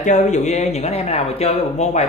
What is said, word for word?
Chơi ví dụ như những anh em nào mà chơi một môn bài